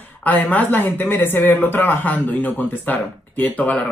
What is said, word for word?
Además, la gente merece verlo trabajando y no contestaron. Tiene toda la razón.